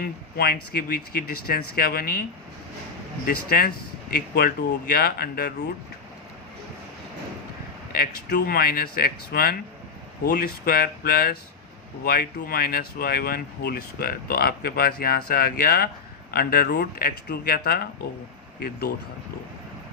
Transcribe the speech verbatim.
Points के बीच की distance क्या बनी, डिस्टेंस इक्वल टू हो गया under root x to minus x one whole square plus Y to minus Y one whole square. तो आपके पास यहाँ से आ गया अंडर रूट एक्स टू क्या था, ओह ये दो था, दो